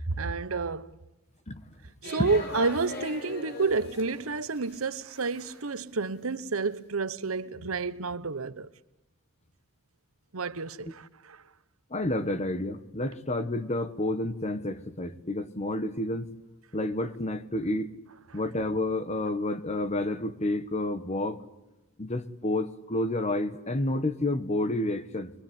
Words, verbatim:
And uh, so I was thinking we could actually try some exercise to strengthen self trust, like right now together. What do you say? I love that idea. Let's start with the pose and sense exercise because small decisions like what snack to eat, whatever, uh, what, uh, whether to take a walk, just pause, close your eyes, and notice your body reactions.